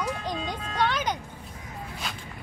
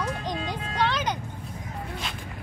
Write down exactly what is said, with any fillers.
in this garden.